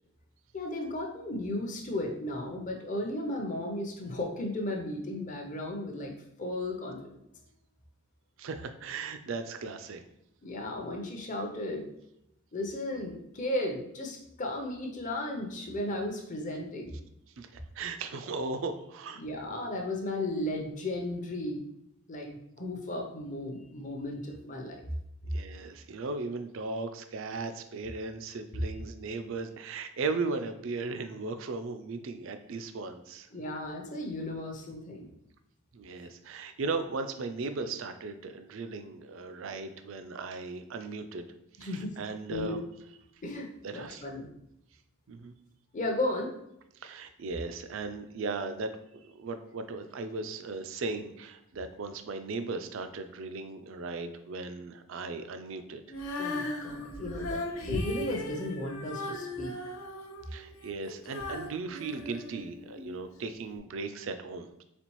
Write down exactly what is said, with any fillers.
Yeah, they've gotten used to it now, but earlier my mom used to walk into my meeting background with like full confidence. That's classic. Yeah, when she shouted, "Listen, kid, just come eat lunch," when I was presenting. Oh, Yeah, that was my legendary, like, goof up mo- moment of my life. yes. You know, even dogs, cats, parents, siblings, neighbors, everyone appeared in work from home meeting at least once. Yeah, it's a universal thing. Yes. You know, once my neighbor started uh, drilling uh, right when I unmuted, and uh, Mm. that That's funny. Mhm. Yeah, go on. Yes, and yeah, that what what was I was uh, saying, that once my neighbor started drilling right when I unmuted. Oh my God, you know, the, I'm the universe doesn't here want us to for speak. love Yes, and and do you feel guilty, uh, you know, taking breaks at home?